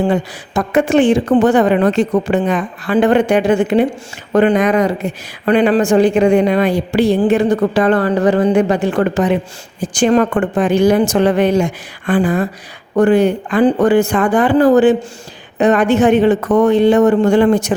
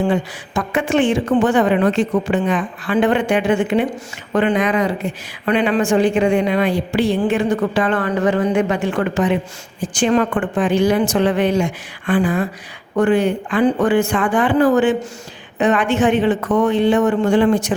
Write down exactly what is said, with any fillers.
பக்கத்தில் இருக்கும்போது அவரை நோக்கி கூப்பிடுங்க. ஆண்டவரை தேடுறதுக்குன்னு ஒரு நேரம் இருக்குது. அவனை நம்ம சொல்லிக்கிறது என்னென்னா, எப்படி எங்கேருந்து கூப்பிட்டாலும் ஆண்டவர் வந்து பதில் கொடுப்பார், நிச்சயமாக கொடுப்பார், இல்லைன்னு சொல்லவே இல்லை. ஆனால் ஒரு அன் ஒரு சாதாரண ஒரு அதிகாரிகளுக்கோ இல்லை ஒரு முதலமைச்சர்